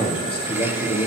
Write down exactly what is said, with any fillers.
Spiegati